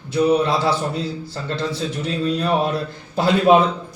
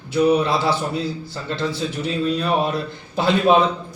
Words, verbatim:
जो राधा स्वामी संगठन से जुड़ी हुई हैं और पहली बार